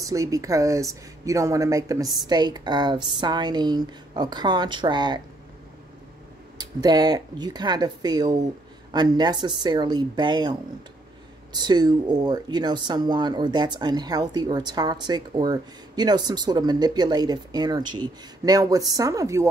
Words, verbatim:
because you don't want to make the mistake of signing a contract that you kind of feel unnecessarily bound to, or, you know, someone, or that's unhealthy or toxic, or, you know, some sort of manipulative energy. Now, with some of you